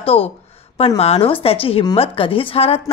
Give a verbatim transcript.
पण माणूस त्याची हिंमत कधीच हारत नाही.